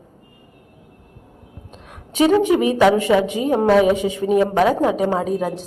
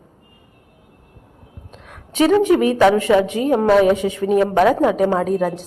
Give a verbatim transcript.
Chiranjeevi Tanusha G M Yashasvini M Bharatanatyam ಮಾಡಿ ರಂಜಿಸಿದರು.